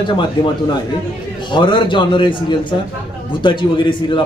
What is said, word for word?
माध्यमातून आहे horror genre आहे सिरियलचा, भूताची वगैरे सिरियल